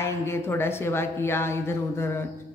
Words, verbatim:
आएंगे, थोड़ा सेवा किया, इधर उधर